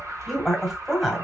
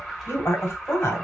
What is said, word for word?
You are a fraud.